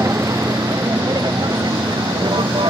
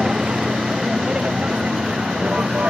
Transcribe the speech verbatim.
(no speech)